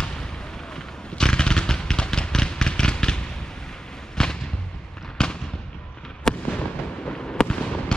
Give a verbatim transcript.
(no speech)